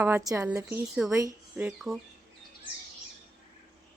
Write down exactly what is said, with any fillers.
ਹਵਾ ਚੱਲ ਪਈ ਸੁਬਹ ਹੀ ਵੇਖੋ